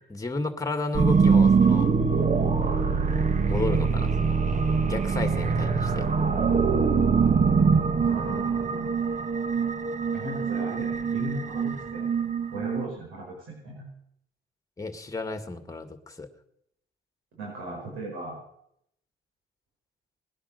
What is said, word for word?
自分の体の動きもその戻るのかな、その逆再生みたいにして。え、知らないそのパラドックス。なんか例えば